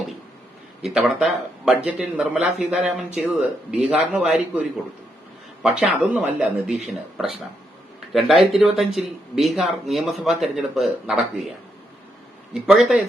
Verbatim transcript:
ഇത്തവണത്തെ ബഡ്ജറ്റിൽ നിർമ്മലാ സീതാരാമൻ ചെയ്തത് ബീഹാറിന് വാരിക്കോരി കൊടുത്തു. പക്ഷെ അതൊന്നുമല്ല നിതീഷിന് പ്രശ്നം. രണ്ടായിരത്തി ഇരുപത്തി അഞ്ചിൽ ബീഹാർ നിയമസഭാ തെരഞ്ഞെടുപ്പ് നടക്കുകയാണ്. ഇപ്പോഴത്തെ